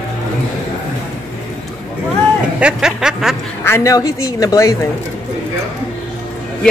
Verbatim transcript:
What? I know he's eating the blazing.